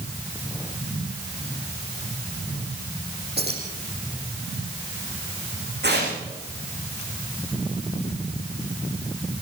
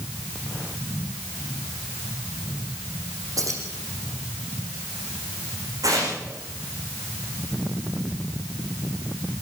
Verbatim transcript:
(no speech)